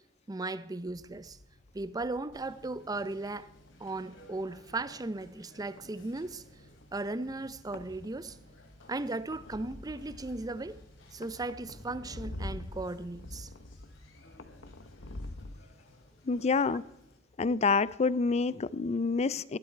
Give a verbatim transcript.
might be useless. People won't have to uh, rely on old fashioned methods like signals, or runners, or radios, and that would completely change the way societies function and coordinates. Yeah, and that would make misinformation